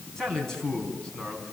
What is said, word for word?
Talent Fools, Snarl.